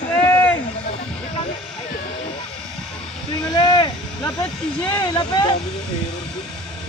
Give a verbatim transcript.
Swing ulit! Lapit, T J! Lapit!